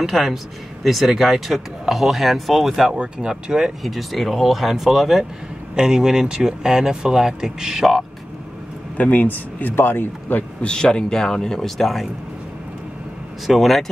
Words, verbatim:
Sometimes they said a guy took a whole handful without working up to it. He just ate a whole handful of it and he went into anaphylactic shock. That means his body like was shutting down and it was dying. So when I take